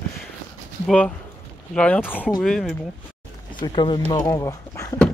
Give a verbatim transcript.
Bah, j'ai rien trouvé, mais bon, c'est quand même marrant, va.